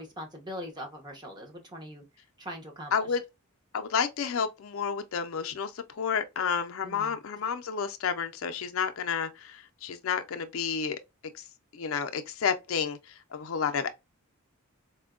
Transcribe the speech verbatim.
responsibilities off of her shoulders? Which one are you trying to I accomplish? would I would like to help more with the emotional support. Um, her Mhm. mom her mom's a little stubborn, so she's not gonna she's not gonna be ex, you know, accepting of a whole lot of